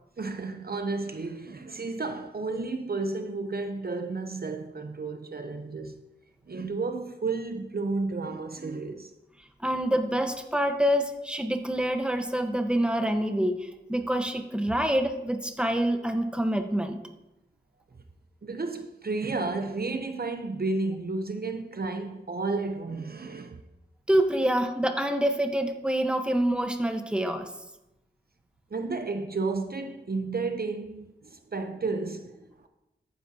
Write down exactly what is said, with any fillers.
Honestly, she's the only person who can turn a self control challenges into a full blown drama series. And the best part is, she declared herself the winner anyway because she cried with style and commitment. Because Priya redefined winning, losing, and crying all at once. To Priya, the undefeated queen of emotional chaos. And the exhausted, entertained spectators